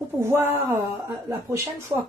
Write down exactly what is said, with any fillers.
pour pouvoir, euh, la prochaine fois